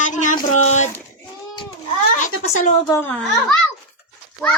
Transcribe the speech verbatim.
Ano nga, bro? Ito pa sa logo nga.